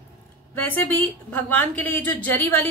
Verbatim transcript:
वैसे भी भगवान के लिए जो जरी वाली